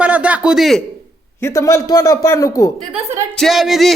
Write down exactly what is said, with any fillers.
मला दाखवू दे इथं मला तोंडावर पाड नको चावी दे